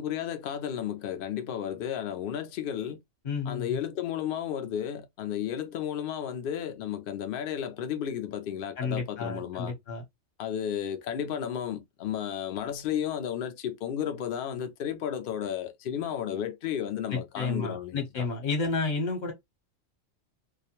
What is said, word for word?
புரியாத காதல் நமக்கு கண்டிப்பா வருது. ஆனா உணர்ச்சிகள் அந்த ம்ஹ்ஹ்ம். எழுத்து மூலமாவும் வருது. அந்த எழுத்து மூலமா வந்து நமக்கு அந்த மேடையில பிரதிபலிக்குது பார்த்தீங்களா? கண்டிப்பா, கதாபாத்திரம் மூலமா. கண்டிப்பா. அது கண்டிப்பா நம்ம நம்ம மனசுலயும் அந்த உணர்ச்சி பொங்குறப்ப தான் வந்து திரைப்படத்தோட சினிமாவோட வெற்றிய வந்து நம்ம நிச்சயமா, காண்கிறோம் இல்லைங்களா? நிச்சயமா. இத நான் இன்னும் கூட